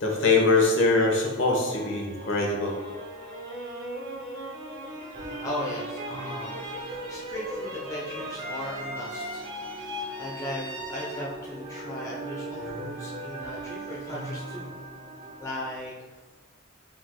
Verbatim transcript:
The flavors there are supposed to be incredible. Oh yes, um, street food adventures are a must. I'd love, I'd love to try amusement rooms in uh, different countries too, like